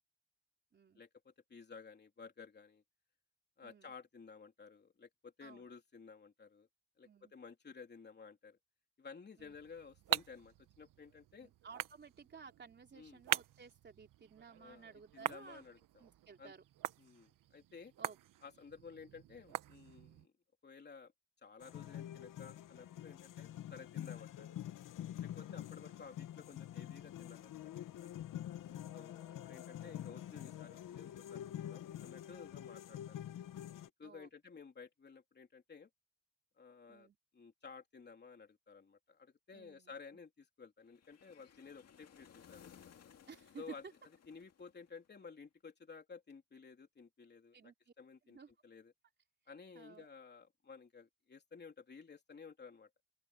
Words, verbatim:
హ్మ్. లేకపోతే పిజ్జా గాని, బర్గర్ గాని, ఆహ్, హ్మ్. చాట్ తిందామంటారు. లేకపోతే అవును. నూడిల్స్ తిందామంటారు. హ్మ్. లేకపోతే మంచూరియా తిందామా అంటారు. ఇవన్నీ హ్మ్. జనరల్‌గా వస్తుంటాయన్నమాట. వచ్చినప్పుడేంటంటే ఆటోమేటిక్‌గా ఆ హ్మ్. కన్వర్జేషన్‌లో వచ్చేస్తది. ఆ! తిందామా అని ఇది అడుగుతారు. తిందామా అని ఆహ్, అడుగుతాం. అన్ తీసుకెళ్తారు. హ్మ్. అయితే ఓకే. ఆ సందర్భంలో ఏంటంటే హ్మ్. ఒకవేళ చాలా రోజులైంది తినక అన్నప్పుడు ఏంటంటే సరే తిందామంటారు. లేకపోతే అప్పటి వరకు ఆ వీక్‌లో కొంచెం హెవీగా తిన్నారనుకోండి. సో, అప్పుడేంటంటే ఇంక వద్దు ఈసారి వద్దు ఇంకోసారి చూద్దాం అన్నట్టుగా మాట్లాడతారు. ఎక్కువగా ఏంటంటే ఓకే. మేము బయటికి వెళ్ళినప్పుడు ఏంటంటే ఆహ్, హ్మ్. హ్మ్. చాట్ తిందామా అని అడుగుతారనమాట. అడిగితే హ్మ్. సరే అని నేను తీసుకువెళ్తాను. ఎందుకంటే వాళ్ళు తినేది ఒకటే ప్లేట్ తింటారు. సో, అది అది తినివిపోతే ఏంటంటే మళ్ళీ ఇంటికొచ్చేదాకా తినిపియలేదు, తినిపియలేదు, తినిపి నాకిష్టమైనది తినిపించలేదు అని ఆ! ఇంగా మనింకా ఏస్తూనే ఉంటారు. రీల్ ఏస్తూనే ఉంటారనమాట.